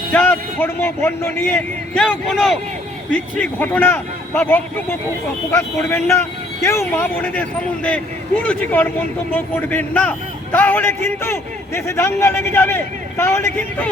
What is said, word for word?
জাত ধর্ম বর্ণ নিয়ে কেউ কোনো বিচ্ছিরি ঘটনা বা বক্তব্য প্রকাশ করবেন না, কেউ মা বোনেদের সম্বন্ধে কুরুচিকর মন্তব্য করবেন না, তাহলে কিন্তু দেশে দাঙ্গা লেগে যাবে, তাহলে কিন্তু